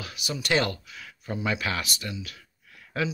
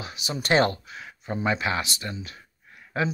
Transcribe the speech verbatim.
some tale from my past, and and